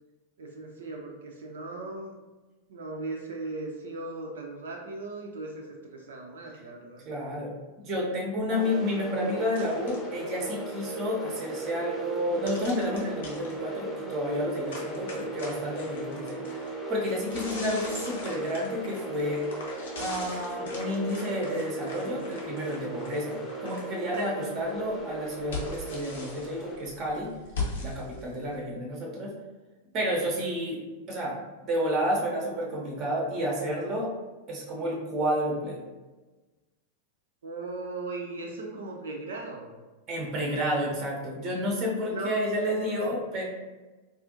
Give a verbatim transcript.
es sencillo, porque si no, no hubiese sido tan rápido y te hubieses estresado más, la verdad. Claro. Yo tengo una ami mi mejor amiga de la U, ella sí quiso hacerse algo nosotros nos enteramos en el dos mil veinticuatro y todavía lo sigue haciendo, creo que bastante en el dos mil veintiséis, porque ella sí quiso hacer algo supergrande que fue, ah, un índice de desarrollo, el primero, el de pobreza, como que quería reajustarlo a la ciudad donde estoy, donde yo, que es Cali, la capital de la región de nosotros, pero eso sí, o sea, de volada suena súper complicado y hacerlo es como el cuádruple. Uy, eso es como pregrado. En pregrado, exacto. Yo no sé por qué a ella No, le dio, pero